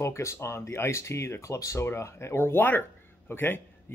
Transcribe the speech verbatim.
focus on the iced tea, the club soda, or water, okay?